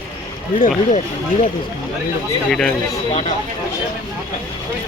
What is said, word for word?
video video video తీసుకుంటాం video